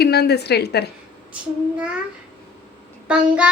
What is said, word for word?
ಇನ್ನೊಂದು ಹೆಸರು ಹೇಳ್ತಾರೆ. ಚಿನ್ನ ಬಂಗಾರ